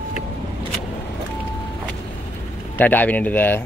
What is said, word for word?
Dive diving into the